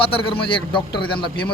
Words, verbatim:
पातरकर म्हणजे एक डॉक्टर आहे, त्यांना फेमस